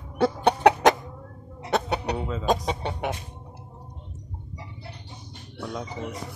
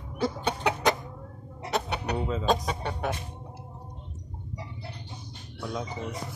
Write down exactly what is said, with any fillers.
Move it, guys. Allah calls.